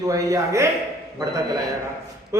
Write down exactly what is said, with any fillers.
जो है ये आगे बढ़ता चला जाएगा।